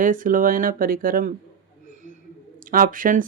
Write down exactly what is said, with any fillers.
సులువైన పరికరం. ఆప్షన్స్